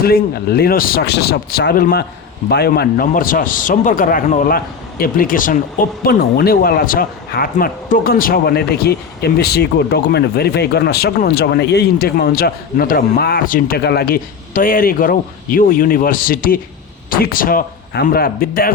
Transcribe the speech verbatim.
लिनुहोस् success of ट्राभलमा बायोमा number छ, सम्पर्क राख्नुहोला। एप्लिकेसन ओपन हुनेवाला छ, हातमा टोकन छ भनेदेखि एमबीसीको डकुमेन्ट भेरिफाई गर्न सक्नुहुन्छ भने यही इन्टेकमा हुन्छ, नत्र मार्च इन्टेकका लागि तयारी गरौँ। यो युनिभर्सिटी ठिक छ, हाम्रा विद्यार्थी